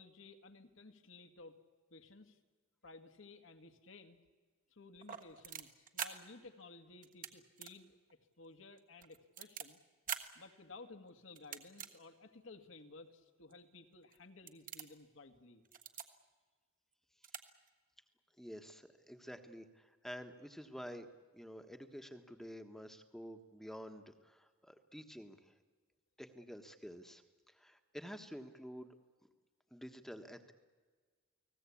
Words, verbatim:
Unintentionally taught patience, privacy, and restraint through limitations. While new technology teaches speed, exposure, and expression, but without emotional guidance or ethical frameworks to help people handle these freedoms wisely. Yes, exactly. And which is why, you know, education today must go beyond uh, teaching technical skills. It has to include digital eth-